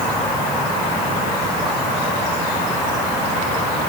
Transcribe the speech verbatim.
(no speech)